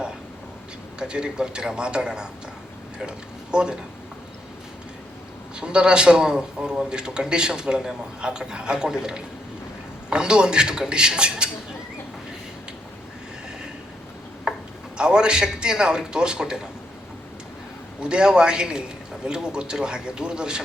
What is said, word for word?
ಕಚೇರಿಗೆ ಬರ್ತೀರಾ ಮಾತಾಡೋಣ ಅಂತ ಹೇಳಿದ್ರು. ಹೋದೆ ನಾನು. ಸುಂದರರಾಜ್ ಸರ್ ಅವರು ಒಂದಿಷ್ಟು ಕಂಡೀಷನ್ಸ್ಗಳನ್ನೇನೋ ಹಾಕೊಂಡು ಹಾಕೊಂಡಿದ್ರಲ್ಲ, ನಂದು ಒಂದಿಷ್ಟು ಕಂಡೀಷನ್ಸ್ ಇತ್ತು. ಅವರ ಶಕ್ತಿಯನ್ನು ಅವ್ರಿಗೆ ತೋರಿಸ್ಕೊಟ್ಟೆ ನಾನು. ಉದಯ ವಾಹಿನಿ ನಮ್ಮೆಲ್ಲರಿಗೂ ಗೊತ್ತಿರೋ ಹಾಗೆ ದೂರದರ್ಶನ